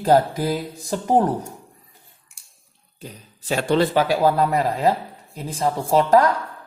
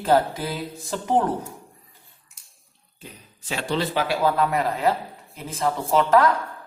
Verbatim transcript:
tiga D sepuluh. Oke, saya tulis pakai warna merah ya. Ini satu kotak,